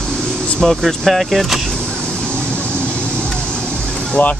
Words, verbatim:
Smoker's package. Lock